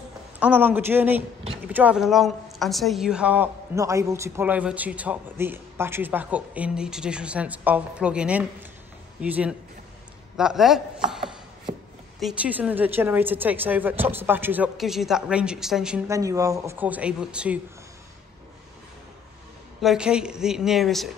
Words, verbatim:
on a longer journey, you'll be driving along and say you are not able to pull over to top the batteries back up in the traditional sense of plugging in using that there. The two-cylinder generator takes over, tops the batteries up, gives you that range extension. Then you are, of course, able to locate the nearest